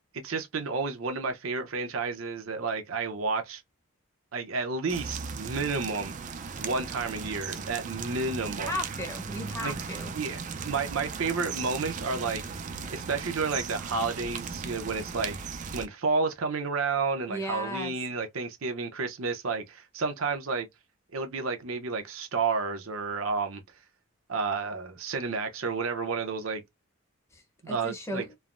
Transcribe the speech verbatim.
it's just been always one of my favorite franchises that like I watch like at least minimum one time a year. At minimum. You have to. You have like, to. Yeah. My my favorite moments are like, especially during like the holidays, you know, when it's like when fall is coming around and like yes. Halloween, like Thanksgiving, Christmas, like sometimes like it would be like maybe like Stars or um uh Cinemax or whatever one of those like uh like